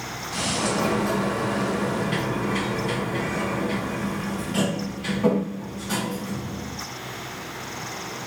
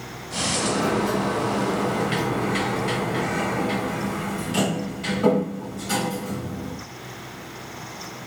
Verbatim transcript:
(no speech)